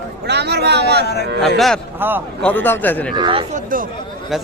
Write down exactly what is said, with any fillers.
আপনার কত দাম চাইছেন এটা?